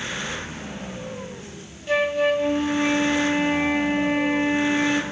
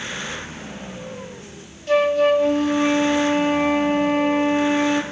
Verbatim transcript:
(no speech)